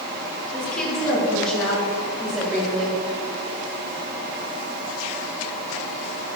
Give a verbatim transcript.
Those kids in our village now, he said briefly.